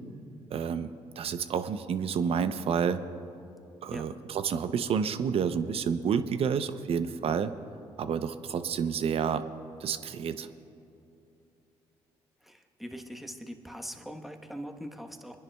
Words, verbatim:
Ähm, das ist jetzt auch nicht irgendwie so mein Fall. Ja. Äh, trotzdem habe ich so 'n Schuh, der so 'n bisschen bulkiger ist, auf jeden Fall, aber doch trotzdem sehr diskret. Wie wichtig ist dir die Passform bei Klamotten? Kaufst du auch